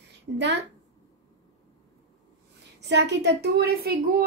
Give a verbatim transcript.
Da... Sa architetture, figure